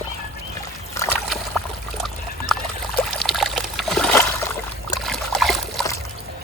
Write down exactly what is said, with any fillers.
(no speech)